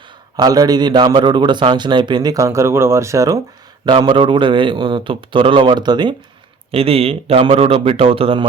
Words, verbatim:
Already ఇది డాంబర్ road కూడా sanction అయిపోయింది, కంకర కూడా వర్షారు, డాంబర్ రోడ్ కూడా త్వరలో పడుతుంది. ఇది డాంబర్ రోడ్ బిట్ అవుతుంది అన్నమాట.